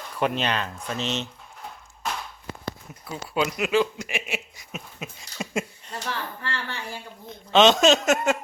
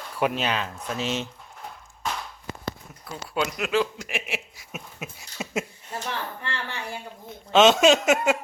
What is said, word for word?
คนอย่างสนีกูคนลูกเด้ระบาดผ้ามาเองกับหู